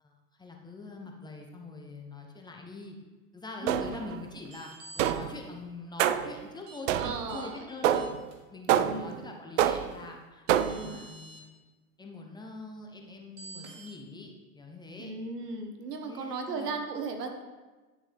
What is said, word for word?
Ờ, hay là cứ, ơ, mặt dày xong rồi nói chuyện lại đi. Thực ra là lúc đấy là mình mới chỉ là nói chuyện bằng nói chuyện trước thôi chứ mình cũng chưa Ờ. nhận đơn đâu. Mình bảo nói với cả quản lý ấy là, à, em muốn, ơ, em em muốn xin nghỉ, kiểu như thế. Ừm, nhưng mà có nói thời gian cụ thể bao